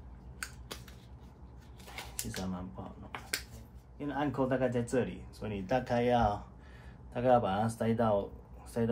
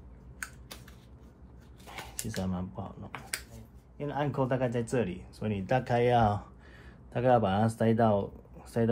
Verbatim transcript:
其实还蛮不好弄，因为暗扣大概在这里，所以你大概要大概要把它塞到。